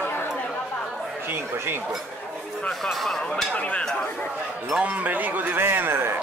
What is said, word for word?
cinque, cinque. Qua, qua, qua, l'ombelico di Venere. L'ombelico di Venere.